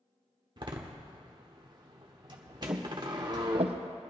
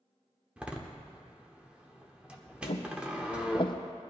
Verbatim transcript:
(no speech)